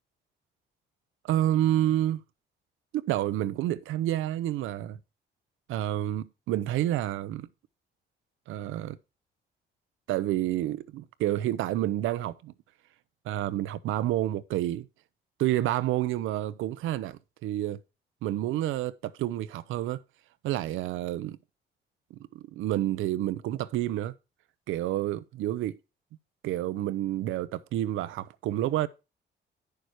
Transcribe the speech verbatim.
Ờm, lúc đầu mình cũng định tham gia á, nhưng mà ờ, mình thấy là ờ, tại vì kiểu hiện tại mình đang học ờ, mình học ba môn một kỳ, tuy là ba môn nhưng mà cũng khá là nặng, thì ờ, mình muốn ờ, tập trung việc học hơn á. Với lại ờ, mình thì mình cũng tập gym nữa, kiểu giữa việc kiểu mình đều tập gym và học cùng lúc á,